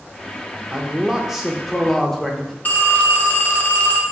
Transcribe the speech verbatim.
and lots of prologues where